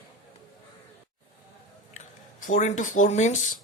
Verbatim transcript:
four into four means